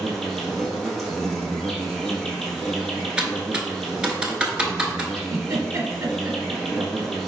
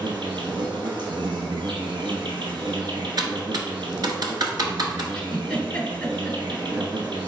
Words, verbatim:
(no speech)